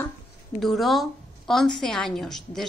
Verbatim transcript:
duró once años, desde